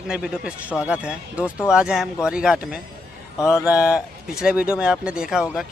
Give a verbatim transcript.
नए वीडियो पे स्वागत है दोस्तों। आज है हम गौरी घाट में और पिछले वीडियो में आपने देखा होगा